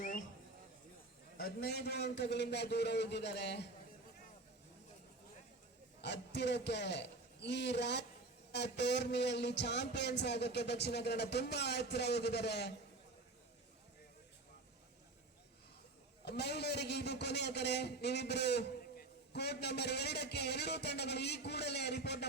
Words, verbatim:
ಹದಿನೈದು ಅಂಕಗಳಿಂದ ದೂರ ಉಳಿದಿದ್ದಾರೆ. ಹತ್ತಿರಕ್ಕೆ ಈ ಟೂರ್ನಿಯಲ್ಲಿ ಚಾಂಪಿಯನ್ಸ್ ಆಗಕ್ಕೆ ದಕ್ಷಿಣ ಕನ್ನಡ ತುಂಬಾ ಹತ್ತಿರ ಹೋಗಿದ್ದಾರೆ. ಮಹಿಳೆಯರಿಗೆ ಇದು ಕೊನೆಯ ಕರೆ. ನೀವಿಬ್ರು ಕೋರ್ಟ್ ನಂಬರ್ ಎರಡಕ್ಕೆ ಎರಡೂ ತಂಡಗಳು ಈ ಕೂಡಲೇ ರಿಪೋರ್ಟ್